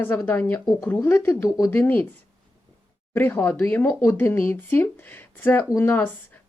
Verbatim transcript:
Завдання округлити до одиниць. Пригадуємо, одиниці – це у нас